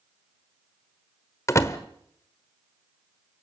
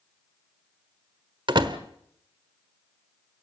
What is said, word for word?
(no speech)